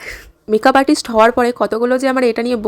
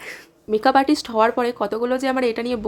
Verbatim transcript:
makeup artist হওয়ার পরে কতগুলো যে আমার এটা নিয়ে